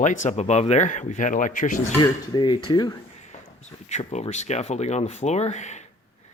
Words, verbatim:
Lights up above there. We've had electricians here today too. So we trip over scaffolding on the floor.